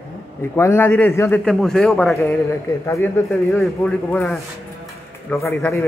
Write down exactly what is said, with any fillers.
¿Y cuál es la dirección de este museo para que el que está viendo este video y el público pueda localizar y ver?